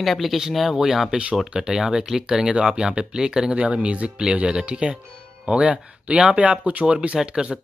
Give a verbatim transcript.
Application है वो यहाँ पे शॉर्टकट है, यहाँ पे क्लिक करेंगे तो आप यहाँ पे प्ले करेंगे तो यहाँ पे म्यूजिक प्ले हो जाएगा। ठीक है, हो गया। तो यहाँ पे आप कुछ और भी सेट कर सकते